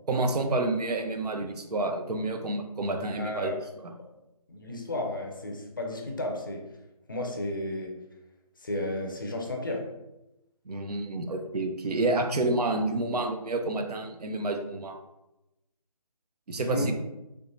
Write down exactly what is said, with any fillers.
Commençons par le meilleur M M A de l'histoire, ton meilleur combattant M M A de l'histoire. De l'histoire, ouais, c'est pas discutable. Pour moi, c'est euh, Georges Saint-Pierre. Mmh, ok, ok. Et actuellement, du moment, le meilleur combattant M M A du moment, je ne sais pas si